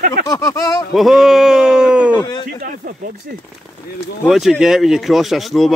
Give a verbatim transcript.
Oh! Keep that for Bugsy. What'd you get when you cross a snowman?